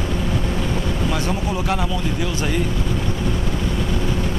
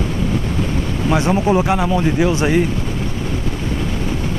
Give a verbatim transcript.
Mas vamos colocar na mão de Deus aí.